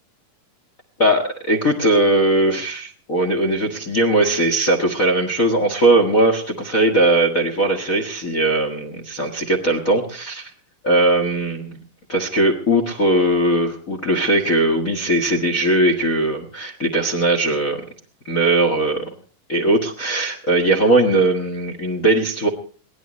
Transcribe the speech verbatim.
Bah, écoute, euh, au, au niveau de Squid Game, ouais, c'est c'est à peu près la même chose. En soi, moi, je te conseillerais d'a- d'aller voir la série si euh, c'est un de ces quatre, t'as le temps. Euh, Parce que outre euh, outre le fait que oui, c'est c'est des jeux et que les personnages euh, meurent euh, et autres, euh, il y a vraiment une une belle histoire